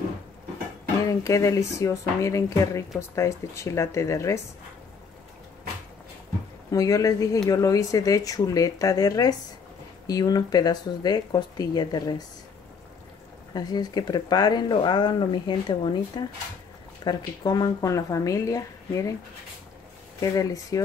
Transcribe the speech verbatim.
Miren qué delicioso, miren qué rico está este chilate de res. Como yo les dije, yo lo hice de chuleta de res y unos pedazos de costilla de res. Así es que prepárenlo, háganlo, mi gente bonita, para que coman con la familia. Miren qué delicioso.